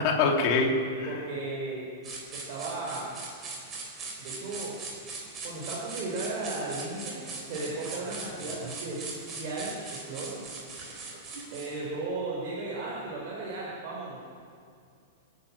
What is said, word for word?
Ok. porque estaba, de hecho, cuando está a punto de llegar a la línea, se dejó toda la cantidad así de ya de flor. Eh, luego llega y, ah, que lo agarra ya, vámonos.